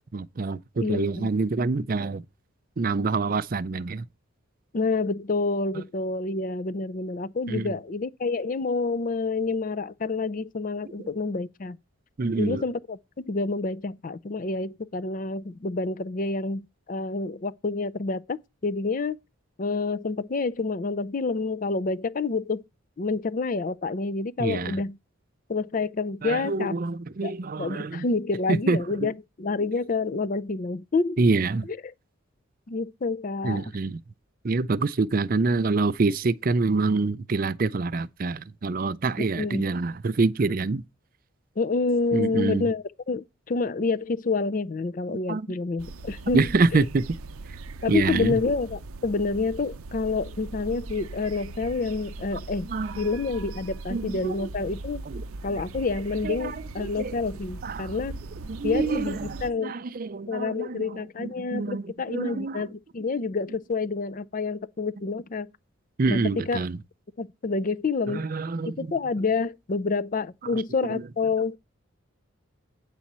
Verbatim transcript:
Atau kebudayaan itu kan juga nambah wawasan kan ya. Nah, betul, betul. Iya, benar-benar. Aku juga Hmm. ini kayaknya mau menyemarakkan lagi semangat untuk membaca. Dulu Hmm. sempat waktu juga membaca, Kak. Cuma ya itu karena beban kerja yang eh, waktunya terbatas, jadinya eh, sempatnya ya cuma nonton film. Kalau baca kan butuh mencerna ya otaknya. Jadi kalau Iya. udah selesai kerja, capek, nggak nggak bisa mikir lagi ya udah larinya ke nonton film. Iya. Gitu, Kak. Heeh. Ya bagus juga karena kalau fisik kan memang dilatih olahraga. Kalau otak ya dengan Mm-mm. berpikir kan. Mm-mm, Mm-mm. bener. Kan cuma lihat visualnya kan kalau lihat film itu. Tapi Ya. sebenarnya Kak, sebenarnya tuh kalau misalnya vi- eh, novel yang eh, eh film yang diadaptasi dari novel itu kalau aku ya mending eh, novel sih karena dia lebih detail cara menceritakannya terus kita imajinasinya juga sesuai dengan apa yang tertulis di novel. Nah, Mm-mm, ketika betul. sebagai film itu tuh ada beberapa unsur atau